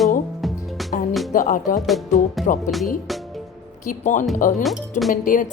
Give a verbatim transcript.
dough and knead the atta, the dough properly. Keep on, uh, you know, to maintain its